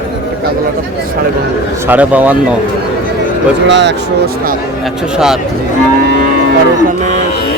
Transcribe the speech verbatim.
সাড়ে বাউান্ন, একশো সাত একশো সাত আর ওখানে